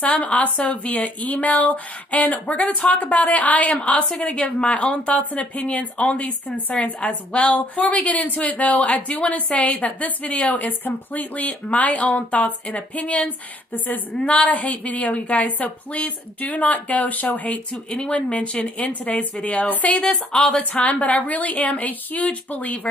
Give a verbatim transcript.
some also via email, and we're going to talk about it. I am also going to give my own thoughts and opinions on these concerns as well. Before we get into it though, I do want to say that this video is completely my own thoughts and opinions. This is not a hate video, you guys, so please do not go show hate to anyone mentioned in today's video. I say this all the time, but I really am a huge believer